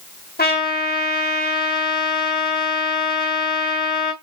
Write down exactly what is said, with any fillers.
(no speech)